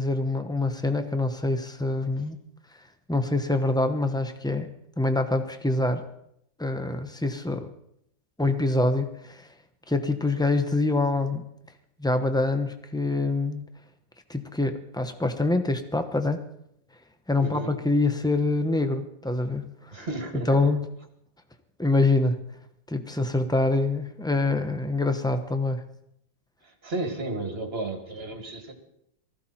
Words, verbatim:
dizer uma, uma cena que eu não sei se não sei se é verdade, mas acho que é. Também dá para pesquisar uh, se isso um episódio que é tipo os gajos diziam já há bué de anos que, que tipo que pá, supostamente este Papa, né? Era um Papa que queria ser negro, estás a ver? Então imagina, tipo se acertarem é engraçado também. Sim, sim, mas opa, também vamos ser